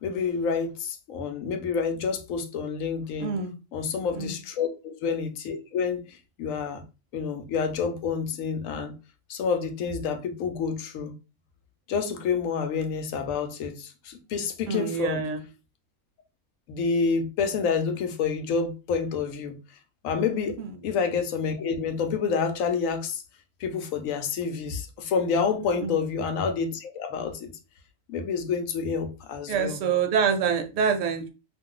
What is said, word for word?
maybe write on maybe write just post on LinkedIn Mm. on some of the Mm. struggles when it i- when you are you know you are job hunting and some of the things that people go through just to create more awareness about it. Spe- Speaking Mm, yeah, from yeah. the person that is looking for a job point of view, or maybe Mm. if I get some engagement or people that actually ask people for their C Vs from their own point of view and how they think about it, maybe it's going to help as Yeah, well. so that's an that's an